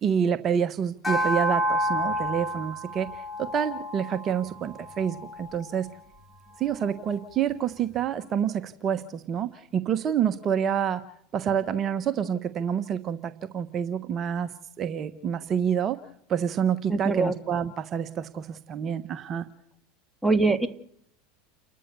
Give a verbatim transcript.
y le pedía, sus, le pedía datos, ¿no? Teléfono, no sé qué. Total, le hackearon su cuenta de Facebook. Entonces, sí, o sea, de cualquier cosita estamos expuestos, ¿no? Incluso nos podría pasar también a nosotros, aunque tengamos el contacto con Facebook más, eh, más seguido, pues eso no Es quita que nos verdad. puedan pasar estas cosas también. Ajá. Oye,